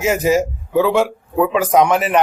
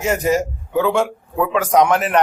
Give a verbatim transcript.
છે, બરોબર, કોઈ પણ સામાન્ય